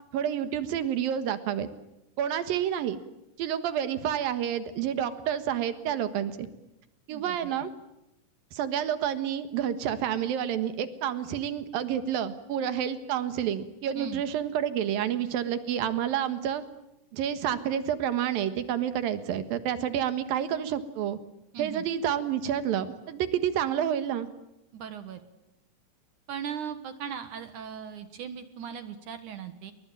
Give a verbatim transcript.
थोडे YouTubeचे व्हिडिओज दाखावेत. कोणाचेही नाही, जी लोकं व्हेरिफाय आहेत, जे डॉक्टर्स आहेत त्या लोकांचे. किंवा आहे ना, सगळ्या लोकांनी घरच्या फॅमिलीवाल्यांनी एक काउन्सिलिंग घेतलं, पुरं हेल्थ काउन्सिलिंग किंवा न्यूट्रिशनकडे गेले आणि विचारलं की आम्हाला आमचं जे साखरेचं प्रमाण आहे ते कमी करायचं आहे, तर त्यासाठी आम्ही काही करू शकतो. हे जरी जाऊन विचारलं तर ते किती चांगलं होईल ना. बरोबर. पण बघा ना, जे मी तुम्हाला विचारले ना ते